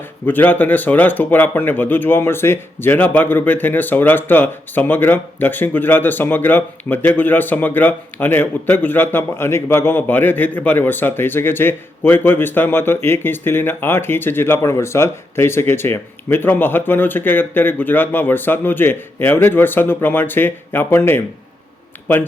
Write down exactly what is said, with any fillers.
ગુજરાત અને સૌરાષ્ટ્ર ઉપર આપણને વધુ જોવા મળશે, જેના ભાગરૂપે થઈને સૌરાષ્ટ્ર સમગ્ર, દક્ષિણ ગુજરાત સમગ્ર, મધ્ય ગુજરાત સમગ્ર અને ઉત્તર ગુજરાતના પણ અનેક ભાગોમાં ભારેથી અતિ ભારે વરસાદ થઈ શકે છે. કોઈ કોઈ વિસ્તારમાં તો એક ઇંચથી લઈને આઠ ઇંચ જેટલા પણ વરસાદ થઈ શકે છે. મિત્રો, મહત્વનું છે કે અત્યારે ગુજરાતમાં વરસાદનું જે એવરેજ વરસાદનું પ્રમાણ છે એ આપણને